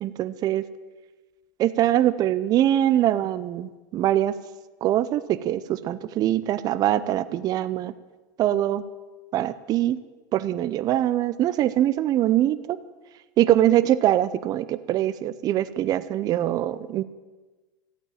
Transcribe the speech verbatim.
Entonces, estaba súper bien, daban varias cosas, de que sus pantuflitas, la bata, la pijama, todo para ti, por si no llevabas. No sé, se me hizo muy bonito. Y comencé a checar así como de qué precios. Y ves que ya salió